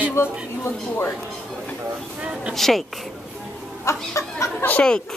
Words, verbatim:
You look, you look bored. Shake. Shake.